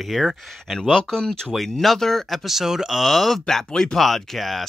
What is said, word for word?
here, and welcome to another episode of Bat Boy Podcast.